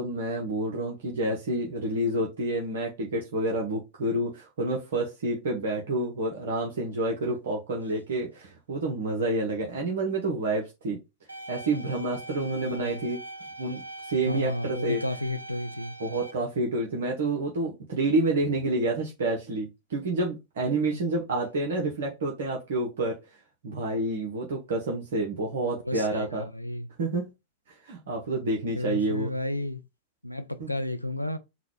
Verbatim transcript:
तो मैं बोल रहा हूँ कि जैसे ही रिलीज होती है मैं टिकट्स वगैरह बुक करूँ और मैं फर्स्ट सीट पे बैठूँ और आराम से एंजॉय करूँ पॉपकॉर्न लेके। वो तो मज़ा ही अलग है। एनिमल में तो वाइब्स थी, ऐसी ब्रह्मास्त्र उन्होंने बनाई थी, उन सेम ही एक्टर थे। काफी हिट हुई थी, बहुत काफी हिट हुई थी। मैं तो वो तो थ्री डी में देखने के लिए गया था स्पेशली, क्योंकि जब एनिमेशन जब आते हैं ना रिफ्लेक्ट होते हैं आपके ऊपर, भाई वो तो कसम से बहुत बस प्यारा सही था। कहा भाई। आपको तो देखनी चाहिए बिल्कुल वो। भाई, मैं पक्का देखूंगा।